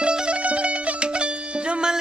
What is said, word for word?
(no speech)